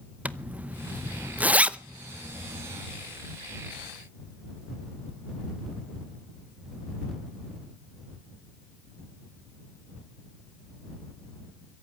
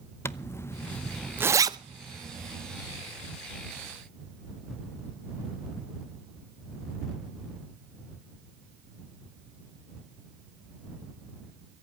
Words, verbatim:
(no speech)